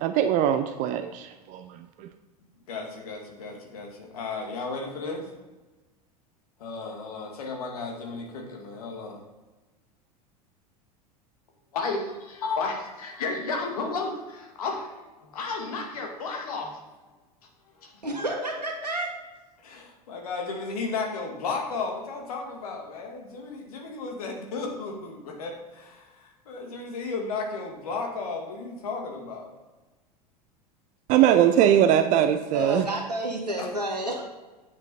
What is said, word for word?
I think we're on Twitch. Gotcha, gotcha, gotcha, gotcha. Uh, y'all ready for this? Hold on, hold on. Check out my guy Jiminy Cricket, man. Hold on. Why? Why? Yeah, yeah, no, no. I'll, I'll knock your block off. My guy Jiminy, he knocked your block off. What y'all talking about, man? Jiminy, Jiminy was that dude, man. Jiminy said he'll knock your block off. What are you talking about? I'm not gonna tell you what I thought he said. Uh, I thought he said that.